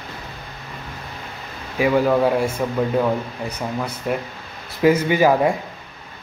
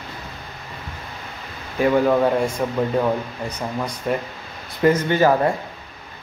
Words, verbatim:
table वगैरह है सब, बर्थडे हॉल ऐसा है, मस्त है, स्पेस भी ज़्यादा है